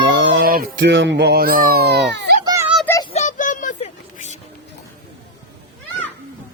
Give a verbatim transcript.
Ne yaptın bana?